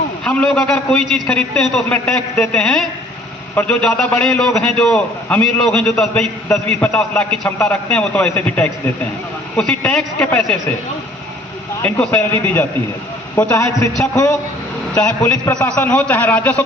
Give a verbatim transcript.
हम लोग अगर कोई चीज खरीदते हैं तो उसमें टैक्स देते हैं, और जो ज्यादा बड़े लोग हैं, जो अमीर लोग हैं, जो दस दस बीस पचास लाख की क्षमता रखते हैं, वो तो ऐसे भी टैक्स देते हैं। उसी टैक्स के पैसे से इनको सैलरी दी जाती है। वो चाहे शिक्षक हो, चाहे पुलिस प्रशासन हो, चाहे राजस्व